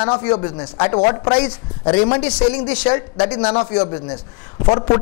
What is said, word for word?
none of your business. At what price Raymond is selling this shirt, that is none of your business. For put